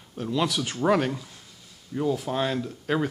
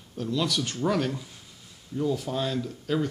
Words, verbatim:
Then once it's running, you'll find everything